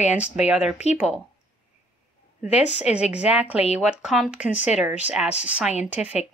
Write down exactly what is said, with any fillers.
experienced by other people. This is exactly what Comte considers as scientific